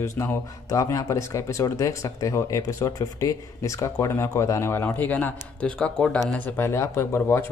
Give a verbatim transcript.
Use ना हो। तो आप यहाँ पर इसका एपिसोड देख सकते हो, एपिसोड फिफ्टी, जिसका कोड मैं आपको बताने वाला हूँ, ठीक है ना। तो इसका कोड डालने से पहले आपको एक बार वॉच